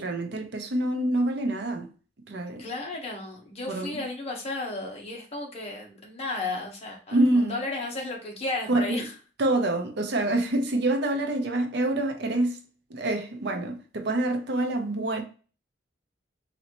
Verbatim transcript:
realmente el peso no, no vale nada. Real- Claro, yo fui el Por, año pasado y es como que nada, o sea, con mm, dólares haces lo que quieras por allá. Con todo, o sea, si llevas dólares, llevas euros, eres, eh, bueno, te puedes dar toda la buena